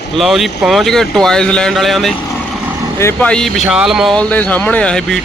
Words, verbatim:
ਲਓ ਜੀ ਪਹੁੰਚ ਗਏ ਟॉयਜ਼ ਲੈਂਡ ਵਾਲਿਆਂ ਦੇ। ਇਹ ਭਾਈ ਵਿਸ਼ਾਲ ਮਾਲ ਦੇ ਸਾਹਮਣੇ ਆ ਇਹ ਬੀ